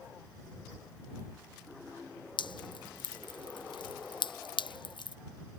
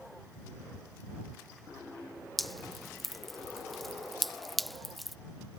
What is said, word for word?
(no speech)